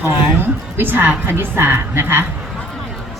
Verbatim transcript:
ของวิชาคณิตศาสตร์นะคะ